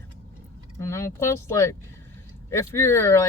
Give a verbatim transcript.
You know, plus like if you're like